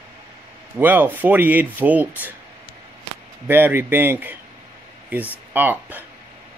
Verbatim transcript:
Well, forty-eight volt battery bank is up.